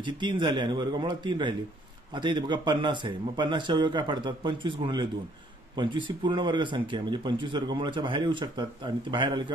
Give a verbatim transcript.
तीन झाले आणि वर्गमुळात तीन राहिले. आता इथे बघा पन्नास आहे, मग पन्नासच्या अवयव काय पडतात, पंचवीस गुणिले दोन. पंचवीस ही पूर्ण वर्ग संख्या म्हणजे पंचवीस वर्गमुळाच्या बाहेर येऊ शकतात आणि ते बाहेर आले